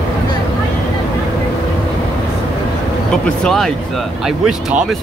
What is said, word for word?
But besides, uh, I wish Thomas